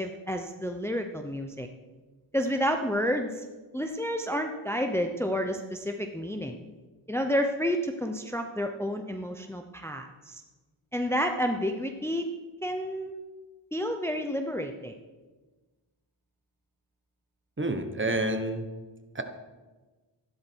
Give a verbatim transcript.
as the lyrical music. Because without words, listeners aren't guided toward a specific meaning. You know, they're free to construct their own emotional paths. And that ambiguity can feel very liberating. Hmm. And uh,